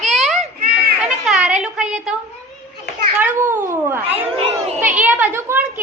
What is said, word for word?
કે અને કારેલું ખાઈએ તો કડવું તો એ બધું કોણ કે